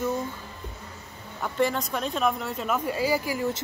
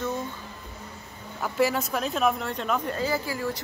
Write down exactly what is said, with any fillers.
apenas quarenta e nove reais e noventa e nove centavos. E aquele último